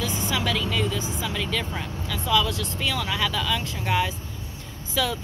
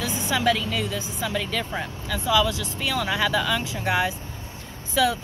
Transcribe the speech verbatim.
This is somebody new. This is somebody different. And so I was just feeling, I had the unction, guys. So